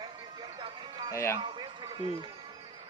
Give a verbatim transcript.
ได้ยังอืม